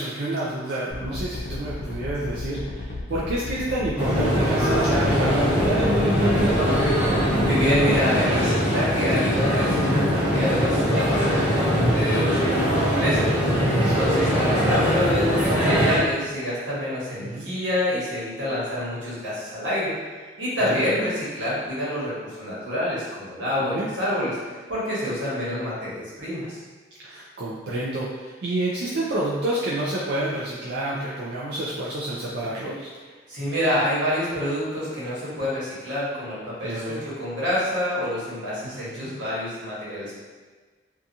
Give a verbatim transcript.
surgió una duda, no sé si tú me pudieras decir, ¿por qué es que es tan importante desechar la comunidad? Muy bien, mira, reciclar que hay se gasta menos energía y se evita lanzar muchos gases al aire. Y también reciclar cuida los recursos naturales, como el agua y los árboles, porque se usan menos materias primas. Comprendo. ¿Y existen productos que no se pueden reciclar aunque pongamos esfuerzos en separarlos? Sí, mira, hay varios productos que no se pueden reciclar, como el papel Ya veo. sucio con grasa o los envases hechos varios de materiales